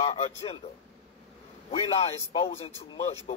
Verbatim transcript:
our agenda. We're not exposing too much, but